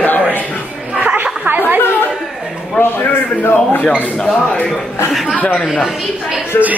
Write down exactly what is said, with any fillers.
Highlights. You don't even know. You don't even know. You don't even know.